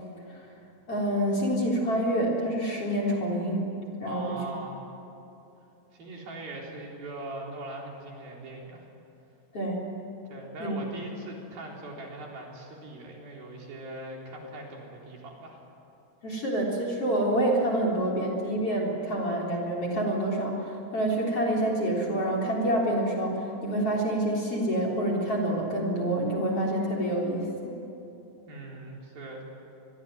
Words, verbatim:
嗯，星际穿越它是十年重映，然后我就去看。啊，《星际穿越》是一个诺兰很经典的电影啊。对，对，但是我第一你次看的时候感觉还蛮吃力的，因为有一些看不太懂的地方吧。是的，其实我我也看了很多遍，第一遍看完感觉没看懂多少，后来去看了一下解说，然后看第二遍的时候，你会发现一些细节，或者你看懂了更多，你就会发现特别有意思。嗯，是